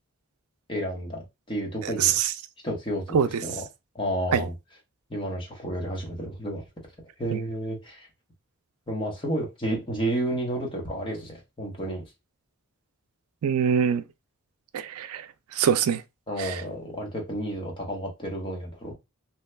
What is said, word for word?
選んだっていうところもす一つ要素そうとしては、です。はああ、い。今の職をやり始めたことではあるんですけど、うん。へえ。まあ、すごいじ自流に乗るというか、あれですね、本当に、うーん。そうですね。ああ、割とやっぱニーズが高まっている分野だろ